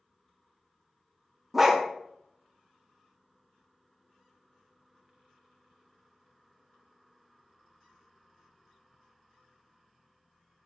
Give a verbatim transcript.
(no speech)